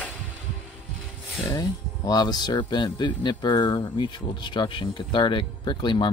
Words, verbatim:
Okay. Lava Serpent, Boot Nipper, Mutual Destruction, Cathartic, Prickly Marmoset.